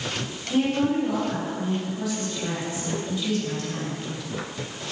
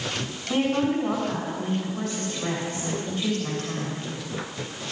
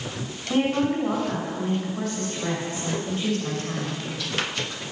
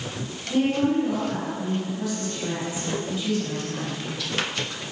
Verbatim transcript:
They were all up when the horses' breaths, choose my time.